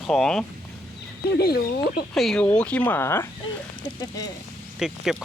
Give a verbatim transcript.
ของไม่รู้ไม่รู้ขี้หมาเก็บเก็บ